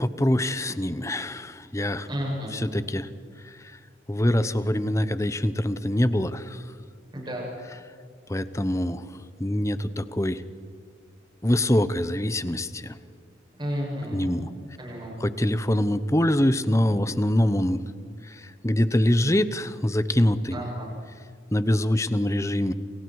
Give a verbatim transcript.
попроще с ними. Я Мгм. все-таки вырос во времена, когда еще интернета не было, Да. поэтому нету такой высокой зависимости к Мгм. нему. Понимаю. Хоть телефоном и пользуюсь, но в основном он где-то лежит, закинутый Ага. на беззвучном режиме.